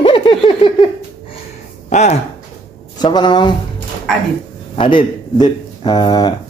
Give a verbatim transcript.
Ah, siapa namamu? Adit. Adit, Adit. Uh,